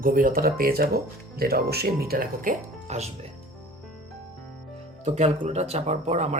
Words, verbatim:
গভীরতাটা পেয়ে যাব, যেটা অবশ্যই মিটার এককে আসবে। তো ক্যালকুলেটর চাপার পর আমার